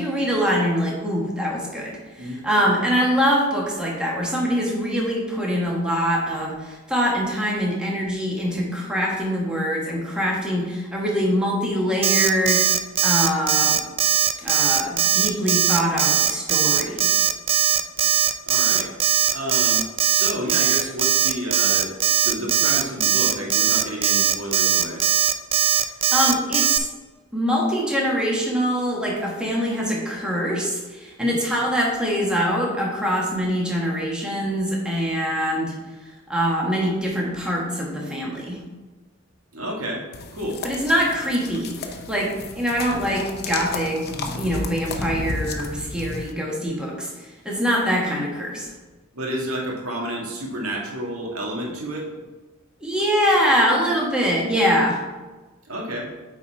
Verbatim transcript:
You read a line and you're like, ooh, that was good. Um, and I love books like that, where somebody has really put in a lot of thought and time and energy into crafting the words and crafting a really multi-layered, uh, uh, deeply thought out story. All right. Um, so, yeah, I guess what's the, uh, the, the premise of the book, like, without getting any spoilers away? Um, it's multi-generational, like a family has a curse. And it's how that plays out across many generations and uh, many different parts of the family. Okay, cool. But it's not creepy. Like, you know, I don't like gothic, you know, vampire, scary, ghosty books. It's not that kind of curse. But is there like a prominent supernatural element to it? Yeah, a little bit, yeah. Okay.